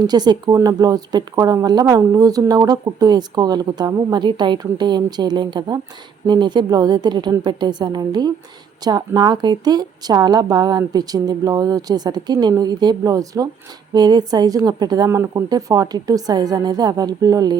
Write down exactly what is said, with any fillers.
Inches ఎక్కువ ఉన్న blouse పెట్టుకోవడం వల్ల మనం లూజ్ ఉన్నా కూడా కుట్టు వేసుకోగలుగుతాము. మరి టైట్ ఉంటే ఏం చేయలేం కదా. నేనైతే బ్లౌజ్ అయితే రిటర్న్ పెట్టేశానండి. చా నాకైతే చాలా బాగా అనిపించింది బ్లౌజ్ వచ్చేసరికి. నేను ఇదే బ్లౌజ్లో వేరే సైజు ఇంకా పెడదాం అనుకుంటే ఫార్టీ టూ సైజ్ అనేది అవైలబుల్లో లేదు.